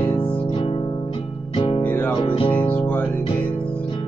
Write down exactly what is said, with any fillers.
It always is what it is.